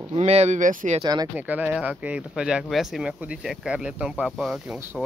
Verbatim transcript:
मैं अभी वैसे ही अचानक निकल आया आके एक दफ़ा जाकर वैसे ही मैं खुद ही चेक कर लेता हूँ पापा क्यों सो